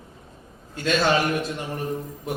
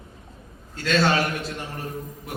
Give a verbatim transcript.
ഇതേ ഹാളിൽ വെച്ച് നമ്മളൊരു